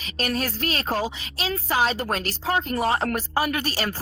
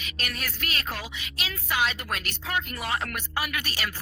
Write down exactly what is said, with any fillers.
in his vehicle inside the Wendy's parking lot and was under the influence